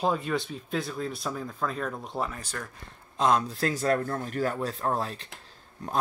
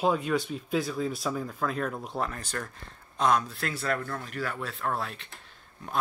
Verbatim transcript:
plug U S B physically into something in the front of here, it'll look a lot nicer. Um, the things that I would normally do that with are like